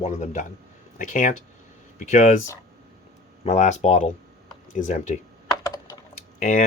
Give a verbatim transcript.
one of them done. I can't because my last bottle is empty. And